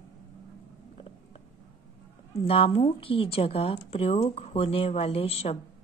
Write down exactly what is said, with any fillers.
नामों की जगह प्रयोग होने वाले शब्द